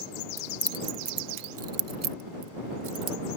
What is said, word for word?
(no speech)